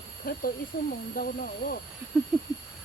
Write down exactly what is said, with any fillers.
그래 또 있으면 온다고 나오.